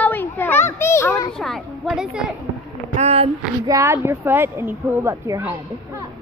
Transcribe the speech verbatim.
Help me! I want to try. What is it? Um, you grab your foot and you pull it up to your head.